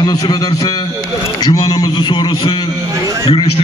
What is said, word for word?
Nasip ederse Cuma namazı sonrası güreşte